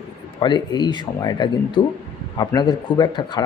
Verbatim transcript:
ফলে এই সময়টা কিন্তু আপনাদের খুব একটা খারাপ